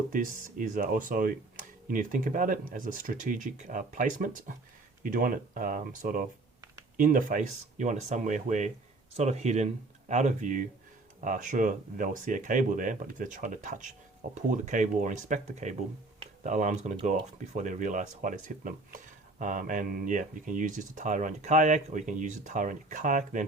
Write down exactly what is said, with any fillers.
this is uh, also, you need to think about it as a strategic uh, placement. You don't want it um, sort of in the face. You want it somewhere where sort of hidden, out of view. Uh, sure, they'll see a cable there, but if they try to touch or pull the cable or inspect the cable, the alarm's going to go off before they realize what has hit them. Um, and yeah, you can use this to tie around your kayak, or you can use it to tie around your kayak, then